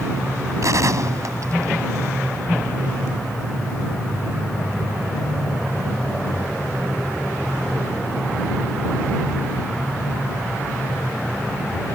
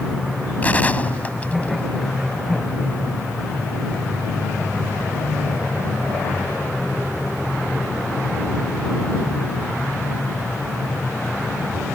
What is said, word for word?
(no speech)